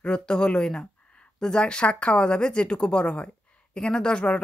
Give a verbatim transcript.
রোদ তো হলোই না, তো যা শাক খাওয়া যাবে যেটুকু বড় হয়। এখানে দশ বারোটা